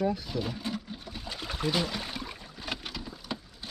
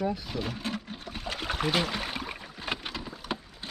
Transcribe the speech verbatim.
왔어. 그래도